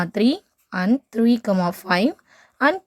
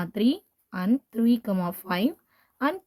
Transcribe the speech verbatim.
three and three comma five and